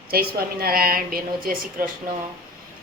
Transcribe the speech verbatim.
જય સ્વામિનારાયણ બેનો, જય શ્રી કૃષ્ણ.